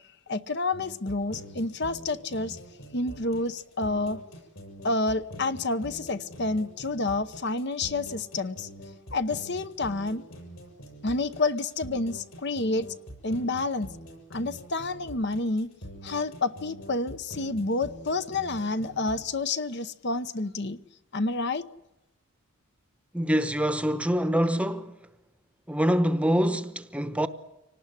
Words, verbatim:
Economics grows, infrastructures improves, uh, uh, and services expand through the financial systems. At the same time, unequal disturbance creates imbalance. Understanding money help a people see both personal and uh, social responsibility. Am I right? Yes, you are so true. And also, one of the most important